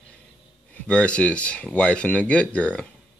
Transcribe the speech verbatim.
versus wifing a good girl.